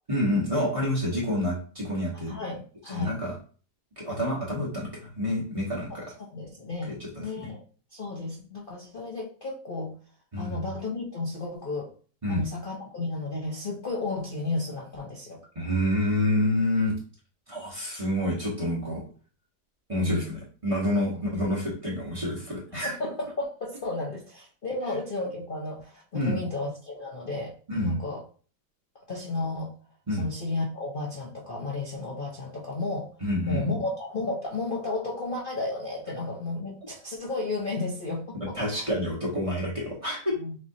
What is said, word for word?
うんうん。あ、ありましたよ。事故な、事故にあって、はい、そう、はい。なんか、け頭、頭打ったんだっけな。目、目かなんかあ、が、そうですね。くれちゃったですね。ね、そうです。なんかそれで結構、あの、バうん。ドミントンすごく、あの、うん。盛んな国なので、すっごい大きいニュースになったんですよ。うーん。あ、すごい。ちょっとなんか、面白いですね。謎の、謎の接点が面白いです、それ。そうなんです。で、まあ、うちも結構、あの、バドミンうん。トンは好きなので、うん。なんか、私の、そのうん。知り合いのおばあちゃんとか、マレーシアのおばあちゃんとかも、うん。うもう、ん。桃田、桃田、桃田男前だよねって、なんかもう、めっちゃすごい有名ですよ。まあ、確かに男前だけど。うん